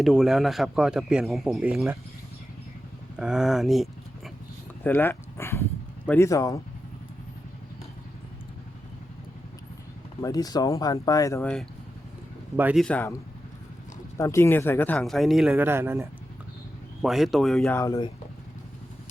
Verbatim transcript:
ดูแล้วนะครับก็จะเปลี่ยนของผมเองนะอ่านี่เสร็จแล้วใบที่สองใบที่สองผ่านไปต่อไปใบที่สามตามจริงเนี่ยใส่กระถางไซส์นี้เลยก็ได้นะเนี่ยปล่อยให้โตยาวๆเลย